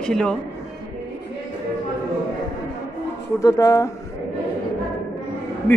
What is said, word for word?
Kilo. Burada da